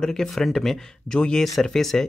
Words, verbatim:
के फ्रंट में जो ये सरफेस है